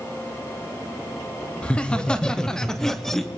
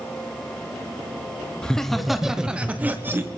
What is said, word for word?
(no speech)